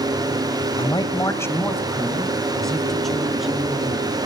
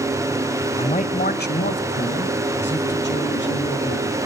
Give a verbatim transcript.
I might march north, Colonel, as if to change your mind.